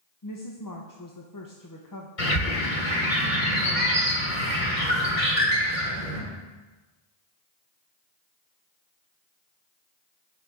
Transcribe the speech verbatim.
Missus March was the first to recover.